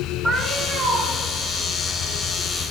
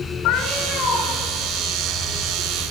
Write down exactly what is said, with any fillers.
(no speech)